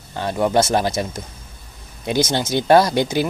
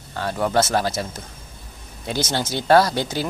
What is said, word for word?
Nah, dua belas lah macam tuh. Jadi senang cerita, baterai ini